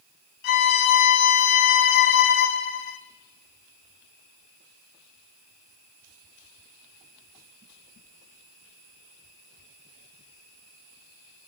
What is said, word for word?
(no speech)